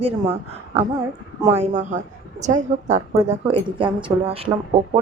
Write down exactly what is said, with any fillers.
এদের মা আমার মাইমা হয়। যাই হোক, তারপরে দেখো এদিকে আমি চলে আসলাম ওপর